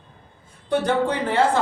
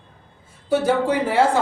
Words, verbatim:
तो जब कोई नया